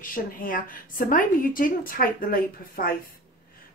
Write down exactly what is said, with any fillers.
here. So maybe you didn't take the leap of faith.